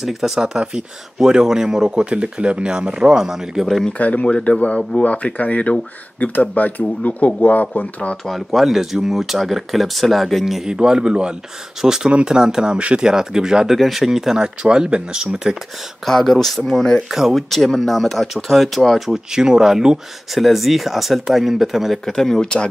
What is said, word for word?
ሊግ ተሳታፊ ወደ ሆነ የሞሮኮ ትልቅ ክለብ ነው ያመራው አማኑኤል ገብረ ሚካኤልም ወደ ደቡብ አፍሪካ ሄደው ግብ ጠባቂው ሉኮጓ ኮንትራቱ አልቋል እንደዚሁም የውጭ ሀገር ክለብ ስላገኘ ሄዷል ብለዋል ሶስቱንም ትናንትና ምሽት የራት ግብዣ አድርገን ሸኝተናቸዋል በእነሱ ምትክ ከሀገር ውስጥም ሆነ ከውጭ የምናመጣቸው ተጫዋቾች ይኖራሉ ስለዚህ አሰልጣኝን በተመለከተም የውጭ